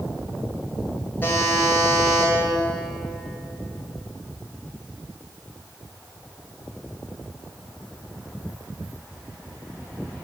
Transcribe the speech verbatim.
(no speech)